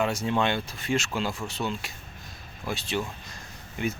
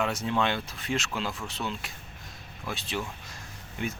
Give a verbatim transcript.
Зараз знімаю ту фішку на форсунки. Ось цю. Від